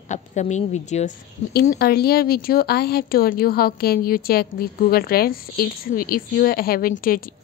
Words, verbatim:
upcoming videos. In earlier video I have told you how can you check the Google Trends. It's if you haven't